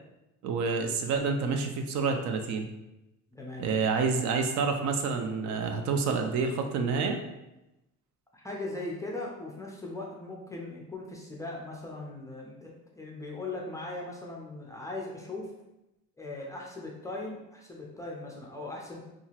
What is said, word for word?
والسباق ده انت ماشي فيه بسرعة تلاتين. تمام. آه، عايز عايز تعرف مثلا آه، هتوصل قد ايه لخط النهاية؟ حاجة زي كده، وفي نفس الوقت ممكن يكون في السباق مثلا بيقول لك معايا مثلا عايز اشوف، آه، احسب التايم احسب التايم مثلا، او احسب